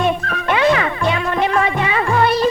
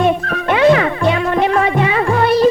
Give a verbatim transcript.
কেমন মজা হইছে